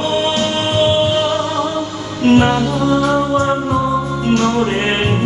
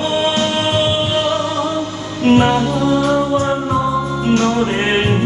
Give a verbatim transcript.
나와 너 노래